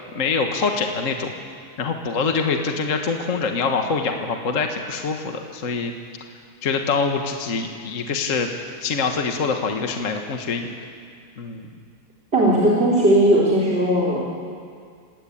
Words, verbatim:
没有靠枕的那种，然后脖子就会在中间中空着，你要往后仰的话，脖子还挺不舒服的。所以觉得当务之急，一个是尽量自己做得好，一个是买个供血椅。嗯。但我觉得供血椅有些时候